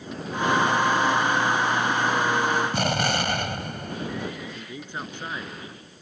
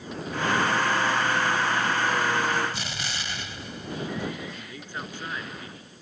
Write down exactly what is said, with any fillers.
Some gates outside, eh?